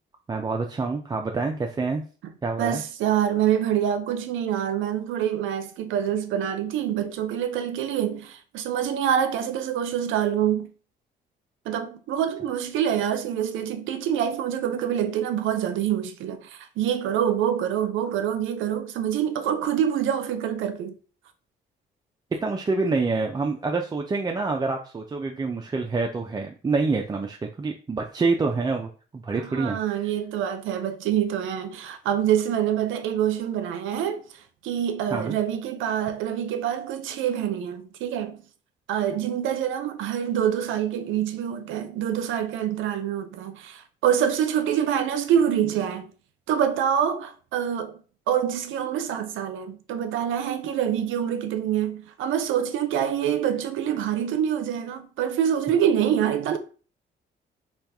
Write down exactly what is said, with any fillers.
मैं बहुत अच्छा हूँ। आप बताएं कैसे हैं, क्या हो रहा बस है। यार मैं भी बढ़िया, कुछ नहीं यार, मैं ना थोड़ी मैथ्स की पजल्स बना रही थी बच्चों के लिए कल के लिए। तो समझ नहीं आ रहा कैसे कैसे क्वेश्चंस डालूं। मतलब बहुत मुश्किल है यार, सीरियसली टीचिंग लाइफ में मुझे कभी कभी लगती है ना, बहुत ज्यादा ही मुश्किल है। ये करो वो करो वो करो ये करो, समझ ही नहीं, और खुद ही भूल जाओ फिर कर करके। इतना मुश्किल भी नहीं है। हम अगर सोचेंगे ना, अगर आप सोचोगे कि मुश्किल है तो है, नहीं है इतना मुश्किल, क्योंकि बच्चे ही तो हैं, वो बड़े थोड़ी हैं। हाँ ये तो बात है, बच्चे ही तो हैं। अब जैसे मैंने पता है एक क्वेश्चन बनाया है कि अ, हाँ। रवि के पास रवि के पास कुछ छह बहनें हैं, ठीक है। अ, जिनका जन्म हर दो दो साल के बीच में होता है, दो दो साल के अंतराल में होता है। और सबसे छोटी जो बहन है उसकी वो ऋचा है। तो बताओ, अ, और जिसकी उम्र सात साल है, तो बताना है कि रवि की उम्र कितनी है। अब मैं सोच रही हूँ क्या ये बच्चों के लिए भारी तो नहीं हो जाएगा, पर फिर सोच रही हूँ कि नहीं यार, इतना